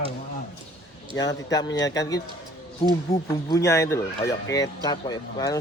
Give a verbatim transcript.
Yang tidak menyiapkan bumbu-bumbunya itu loh, kayak kecap, kayak